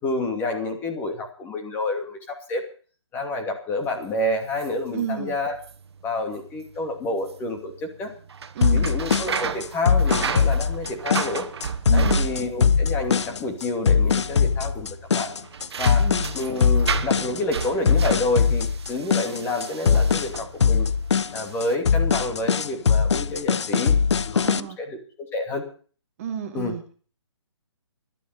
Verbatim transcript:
thường dành những cái buổi học của mình rồi, rồi mình sắp xếp ra ngoài gặp gỡ bạn bè, hai nữa là mình tham Ừm. gia vào những cái câu lạc bộ ở trường tổ chức á. Ví Ừm. dụ như câu lạc bộ thể thao thì mình rất là đam mê thể thao nữa. Đấy, Ừm. thì mình sẽ dành các buổi chiều để mình đi chơi thể thao cùng với các bạn. Và Ừm. mình đặt những cái lịch cố định như vậy rồi thì cứ như vậy mình làm, cho nên là cái việc học của mình, à, với cân bằng với cái việc mà vui chơi giải trí nó cũng Ờ. sẽ được suôn sẻ hơn. Ừm, ừm. Ừm.